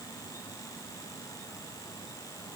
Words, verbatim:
(no speech)